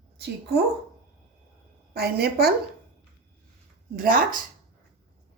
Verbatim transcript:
ચીકુ, પાઇનેપલ, દ્રાક્ષ,